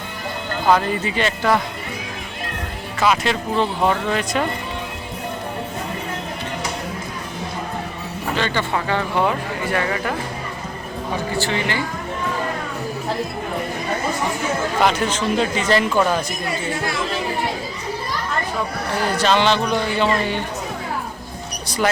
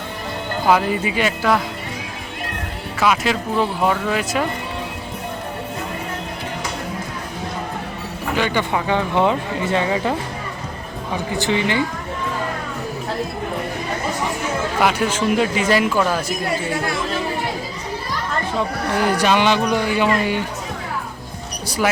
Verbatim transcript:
আর এইদিকে একটা কাঠের পুরো ঘর রয়েছে, একটা ফাঁকা ঘর এই জায়গাটা, আর কিছুই নেই। কাঠের সুন্দর ডিজাইন করা আছে, কিন্তু এই সব জানলাগুলো যেমন এই স্লাইড